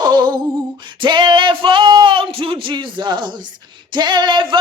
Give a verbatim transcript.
telephone to Jesus. Telephone.